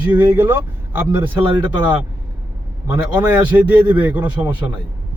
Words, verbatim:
হয়ে গেল, আপনার স্যালারিটা তারা মানে অনায়াসে দিয়ে দিবে, কোনো সমস্যা নাই।